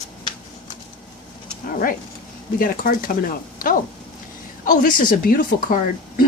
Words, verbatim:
All right. We got a card coming out. Oh. Oh, this is a beautiful card.